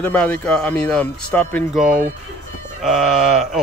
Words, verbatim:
Automatic, uh, I mean, um, stop and go. Uh, oh.